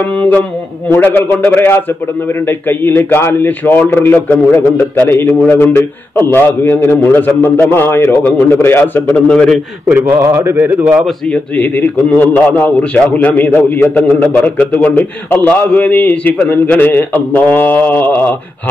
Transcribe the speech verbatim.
മുഴകൾ കൊണ്ട് പ്രയാസപ്പെടുന്നവരുണ്ട്, കയ്യില് കാലില് ഷോൾഡറിലൊക്കെ മുഴ കൊണ്ട്, തലയിൽ മുഴ കൊണ്ട്. അല്ലാഹു അങ്ങനെ മുഴ സംബന്ധമായ രോഗം കൊണ്ട് പ്രയാസപ്പെടുന്നവര് ഒരുപാട് പേര് ദുആ വസിയത്ത് ചെയ്തിരിക്കുന്നു. അല്ലാഹു നാഊർ ഷാഹുൽ ഹമീദ് ഔലിയ തങ്ങളുടെ ബറക്കത്ത് കൊണ്ട് അല്ലാഹു നീ ശിഫ നൽകണേ അല്ലാഹ്.